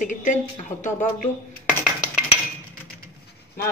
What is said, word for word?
جدا. هحطها برضو